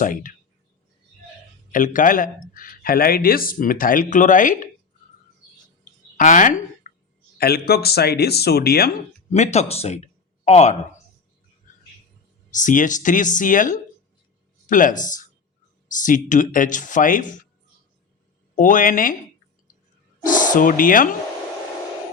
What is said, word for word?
side. Alkyl halide is methyl chloride and alkoxide is sodium methoxide, or C H three C L plus C two H five O N A sodium